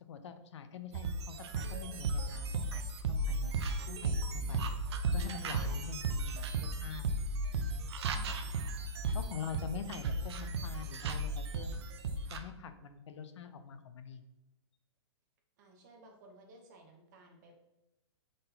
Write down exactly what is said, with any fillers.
แต่หัวจับฉ่ายเอ้ยไม่ใช่ของจับฉ่ายก็เป็นหัวเลยนะต้องใส่ต้องใส่ต้องใส่ลงไปเพื่อให้มันหวานเป็นรสชาติเพราะของเราจะไม่ใส่แบบพวกน้ำตาลหรืออะไรลงไปเพื่อจะให้ผักมันเป็นรสชาติออกมาของมันเองอ่าใช่บางคนเขาจะใส่น้ำตาลไป